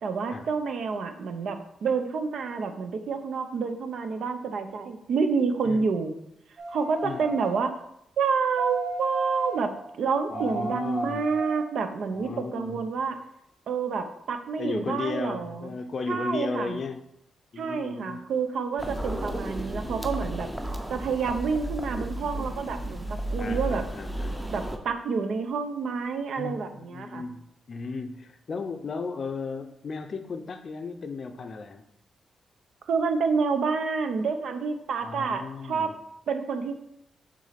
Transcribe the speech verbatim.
แต่ว่าเจ้าแมวอ่ะเหมือนแบบเดินเข้ามาแบบเหมือนไปเที่ยวข้างนอกเดินเข้ามาในบ้านสบายใจไม่มีคนอยู่เขาก็จะเป็นแบบว่าว้าวว้าวแบบร้องเสียงดังมากแบบเหมือนวิตกกังวลว่าเออแบบตั๊กไม่อยู่บ้านหรอกลัวอยู่คนเดียวอะไรเงี้ยใช่ค่ะคือเขาก็จะเป็นประมาณนี้แล้วเขาก็เหมือนแบบจะพยายามวิ่งขึ้นมาบนห้องแล้วก็แบบเหมือนตะโกนว่าแบบแบบตั๊กอยู่ในห้องไหมอะไรแบบเนี้ยค่ะอืมแล้วแล้วเออแมวที่คุณตั๊กเลี้ยงนี่เป็นแมวพันธุ์อะไรคือมันเป็นแมวบ้านด้วยความที่ตั๊กอ่ะชอบเป็นคนที่